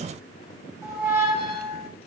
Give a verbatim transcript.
(no speech)